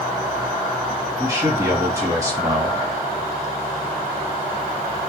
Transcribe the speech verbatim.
You should be able to, I smell.